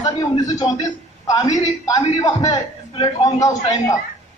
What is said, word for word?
उन्नीस सौ चौंतीस तामीरी तामीरी वक्त है इस प्लेटफॉर्म का उस टाइम का।